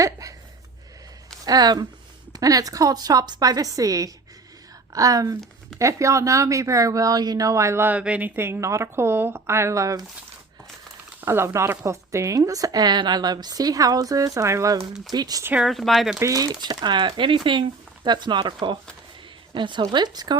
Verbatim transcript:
Um, and it's called Shops by the Sea. Um, if y'all know me very well, you know I love anything nautical. I love, I love nautical things, and I love sea houses, and I love beach chairs by the beach. Uh, anything that's nautical. And so let's go